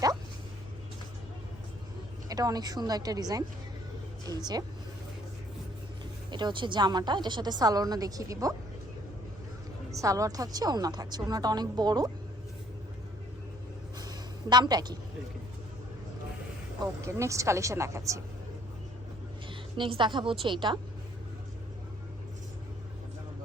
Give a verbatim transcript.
একটা, এটা অনেক সুন্দর একটা ডিজাইন। এই যে এটা হচ্ছে জামাটা, এটার সাথে সালোয়ারটা দেখিয়ে দিব। সালোয়ার থাকছে, ওড়না থাকছে, ওড়নাটা অনেক বড়। দামটা কি? ওকে, নেক্সট কালেকশন দেখাচ্ছি। নেক্সট দেখাবো হচ্ছে এইটা,